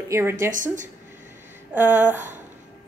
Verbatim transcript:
iridescent. Uh,